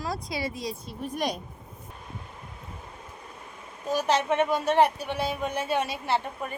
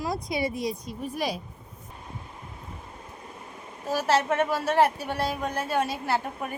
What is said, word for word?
ছেড়ে দিয়েছি, বুঝলে তো। তারপরে বন্ধুরা রাত্রিবেলা আমি বললাম যে অনেক নাটক করে